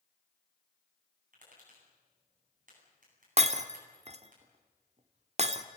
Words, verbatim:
(no speech)